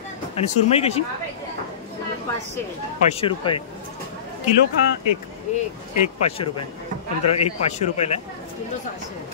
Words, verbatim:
आणि सुरमई कशी? पाचशे पाचशे रुपये किलो का? एक एक पाचशे रुपये. नंतर एक पाचशे रुपयाला आहे. किलो सहाशे.